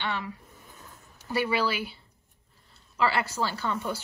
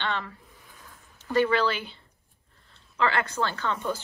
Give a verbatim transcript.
um, they really are excellent compost